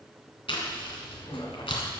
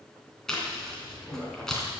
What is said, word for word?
(no speech)